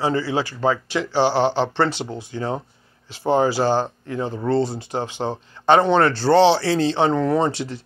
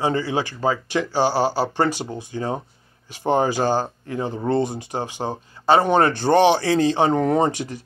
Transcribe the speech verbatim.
under electric bike t uh, uh, principles, you know, as far as, uh, you know, the rules and stuff. So I don't want to draw any unwarranted